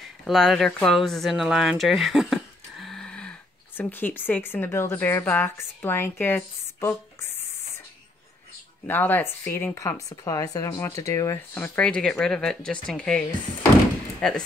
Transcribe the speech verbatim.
A lot of their clothes is in the laundry. Some keepsakes in the Build-A-Bear box, blankets, books. And all that's feeding pump supplies. I don't know what to do with. I'm afraid to get rid of it just in case. At the